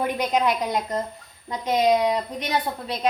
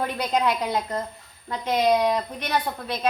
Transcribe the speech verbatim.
ಹೊಡಿಬೇಕಾದ್ರೆ ಹಾಕೊಳ್ಳಕ್ಕೆ. ಮತ್ತು ಪುದೀನ ಸೊಪ್ಪು ಬೇಕಾದ್ರೆ